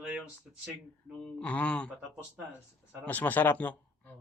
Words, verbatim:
Yung stitching nung ah. patapos na. Sarap. Mas masarap, no?